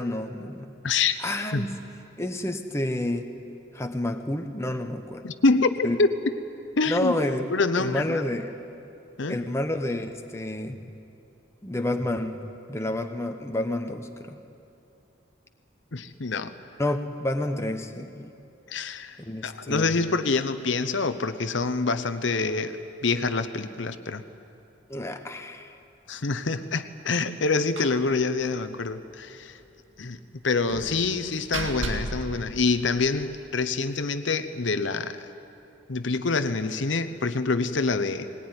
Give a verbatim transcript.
no, no, no. Ah, es, es este. Hatmakul. No, no me acuerdo. El, no, Puro el, el nombre malo raro. de. ¿Eh? El malo de este. De Batman. De la Batman. Batman dos, creo. No. No, Batman tres. El, el No, no sé si es este. porque ya no pienso o porque son bastante viejas las películas, pero. Ah, Pero sí, te lo juro, ya, ya no me acuerdo. Pero sí, sí, está muy buena, está muy buena. Y también recientemente de la. De películas en el cine, por ejemplo, ¿viste la de